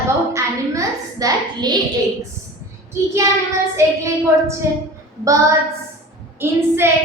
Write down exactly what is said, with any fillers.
about animals that lay eggs. কি কি animals egg lay করছে? Birds, insects.